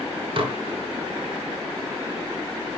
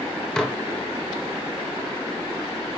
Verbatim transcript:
(no speech)